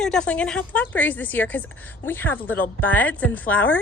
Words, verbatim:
They're definitely gonna have blackberries this year because we have little buds and flowers.